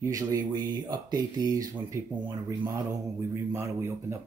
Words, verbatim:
Usually we update these when people want to remodel. When we remodel, we open up